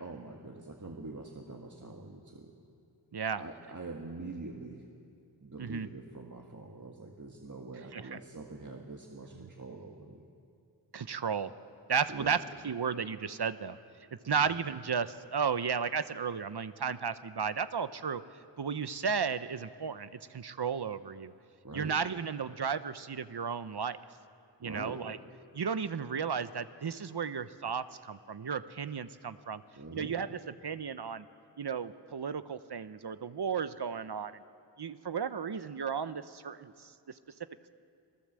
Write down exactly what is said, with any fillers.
Oh my goodness, I can't believe I spent that much time on YouTube. Yeah. I, I immediately deleted mm-hmm. it from my phone. I was like, there's no way I can let something have this much control over me. Control. That's well, that's the key word that you just said, though. It's not even just, oh, yeah, like I said earlier, I'm letting time pass me by. That's all true. But what you said is important. It's control over you. Right. You're not even in the driver's seat of your own life. You know, right. like you don't even realize that this is where your thoughts come from, your opinions come from. Mm-hmm. You know, you have this opinion on, you know, political things or the wars going on. And you, for whatever reason, you're on this certain, this specific